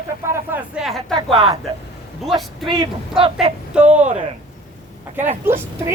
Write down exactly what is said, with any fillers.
para fazer a retaguarda. Duas tribos protetoras. Aquelas duas tribos.